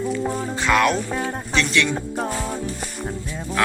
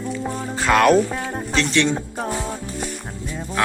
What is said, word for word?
ขาวจริงๆ